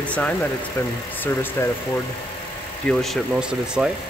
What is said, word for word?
Sign that it's been serviced at a Ford dealership most of its life.